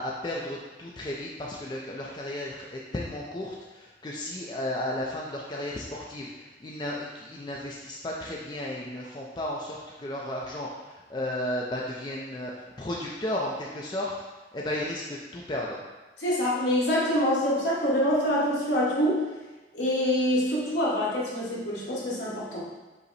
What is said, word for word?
à perdre tout très vite parce que le, leur carrière est tellement courte que si euh, à la fin de leur carrière sportive, ils n'investissent pas très bien, ils ne font pas en sorte que leur argent euh, bah, devienne producteur en quelque sorte, eh ben, ils risquent de tout perdre. C'est ça, mais exactement, c'est pour ça qu'il faut vraiment faire attention à tout et surtout avoir la tête sur les épaules, je pense que c'est important.